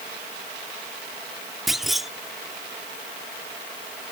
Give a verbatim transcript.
(no speech)